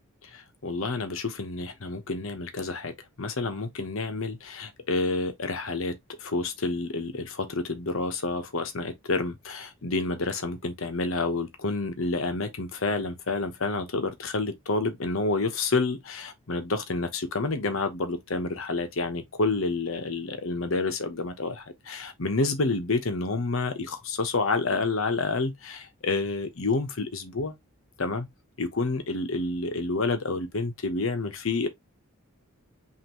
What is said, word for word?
والله أنا باشوف إن إحنا ممكن نعمل كذا حاجة، مثلًا ممكن نعمل آآ رحلات في وسط ال ال الفترة الدراسة في وأثناء الترم، دي المدرسة ممكن تعملها وتكون لأماكن فعلًا، فعلًا، فعلًا هتقدر تخلّي الطالب إن هو يفصل من الضغط النفسي، وكمان الجامعات برضه بتعمل رحلات يعني كل ال ال المدارس أو الجامعات أو أي حاجة. بالنسبة للبيت إن هم يخصصوا على الأقل، على الأقل آآ يوم في الأسبوع تمام؟ يكون ال ال الولد أو البنت بيعمل فيه